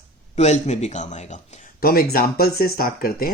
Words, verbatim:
Twelfth में भी काम आएगा। तो हम एग्जाम्पल से स्टार्ट करते हैं।